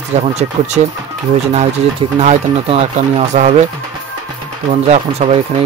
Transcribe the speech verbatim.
এখন চেক করছে কি হয়েছে না হয়েছে, যে ঠিক না হয় তার নতুন একটা নিয়ে আসা হবে। তো বন্ধুরা এখন সবাই এখানে